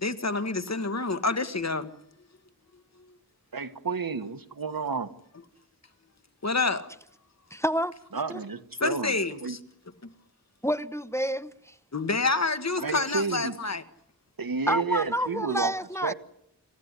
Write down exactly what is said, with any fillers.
They telling me to sit in the room. Oh, there she go. Hey, Queen, what's going on? What up? Hello? Sissy. What it do, baby? Babe, I heard you was hey, cutting up last night. Yeah, I wasn't on here last night.